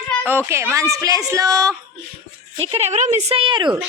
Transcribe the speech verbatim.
Okay ones place లో ఇక్కడ ఎవరో మిస్ అయ్యారు.